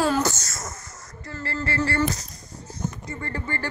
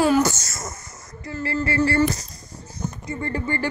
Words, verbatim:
Dun dun dun dun.